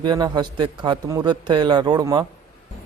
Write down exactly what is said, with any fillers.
ધારાસભ્યના હસ્તે ખાતમુહૂર્ત થયેલા રોડમાં